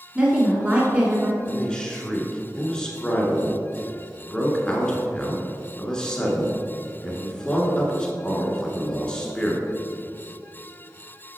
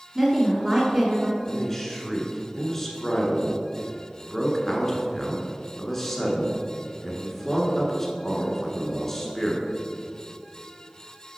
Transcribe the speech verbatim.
Nothing like it. And a shriek, indescribable, broke out of him of a sudden, and he flung up his arms like a lost spirit.